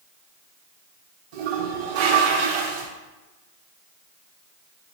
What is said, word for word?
(no speech)